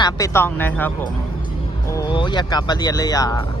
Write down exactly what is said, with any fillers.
เปตองนะครับผมโอ้อยากกลับมาเรียนเลยอ่ะ